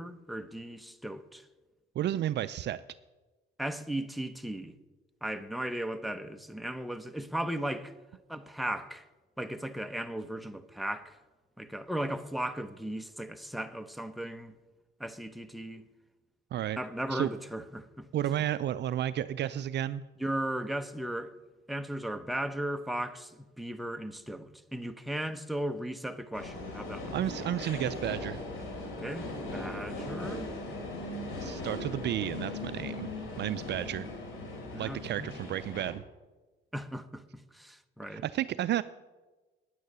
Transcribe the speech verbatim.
or D, stoat. What does it mean by set? S E T T. I have no idea what that is. An animal lives in, it's probably like a pack. Like it's like an animal's version of a pack. Like a, or like a flock of geese. It's like a set of something. S E T T. All right. I've never so heard the term. What am I, what, what are my guesses again? Your guess, your answers are badger, fox, beaver, and stoat. And you can still reset the question. You have that one. I'm just, I'm just going to guess badger. Okay. Badger. Starts with a B, and that's my name. My name's Badger. Like okay. The character from Breaking Bad. Right. I think I think